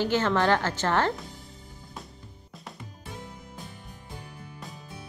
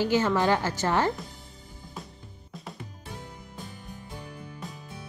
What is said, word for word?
लेंगे हमारा अचार।